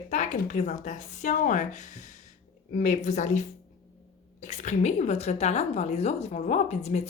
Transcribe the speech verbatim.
spectacle, une présentation, euh, mais vous allez exprimer votre talent devant les autres, ils vont le voir, puis ils disent, mais